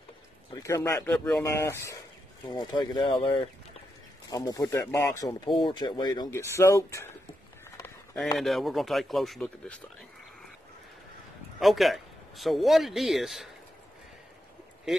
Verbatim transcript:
But it come wrapped up real nice. I'm going to take it out of there. I'm going to put that box on the porch. That way it don't get soaked. And uh, we're going to take a closer look at this thing. Okay, so what it is, it